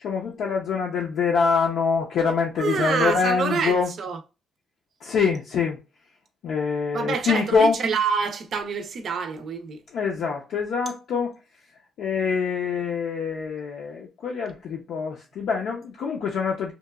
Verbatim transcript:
diciamo tutta la zona del Verano, chiaramente di San Ah, San Lorenzo. Lorenzo. Sì, sì. Eh, Vabbè, certo, lì c'è Fico. la città universitaria, quindi. Esatto, esatto. E quali altri posti? Beh, no, comunque sono andato